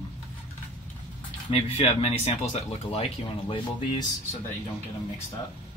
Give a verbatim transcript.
Maybe if you have many samples that look alike, you want to label these so that you don't get them mixed up.